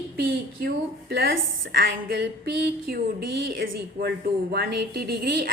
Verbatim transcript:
P Q plus angle P Q D is equal to one hundred eighty degree.